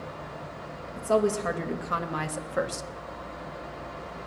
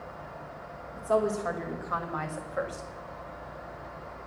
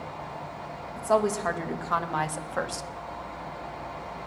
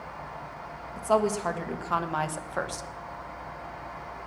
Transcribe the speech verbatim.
It's always harder to economize at first.